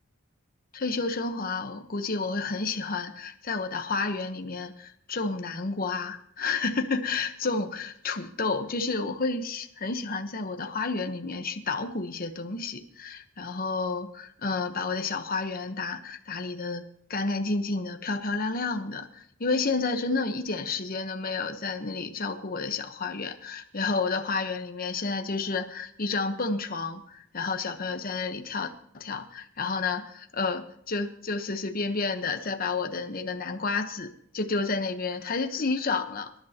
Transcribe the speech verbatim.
退休生活啊，我估计我会很喜欢在我的花园里面种南瓜，种土豆，就是我会喜很喜欢在我的花园里面去捣鼓一些东西，然后呃把我的小花园打打理的干干净净的、漂漂亮亮的。因为现在真的一点时间都没有在那里照顾我的小花园，然后我的花园里面现在就是一张蹦床，然后小朋友在那里跳跳，然后呢，呃，就就随随便便的再把我的那个南瓜子就丢在那边，它就自己长了。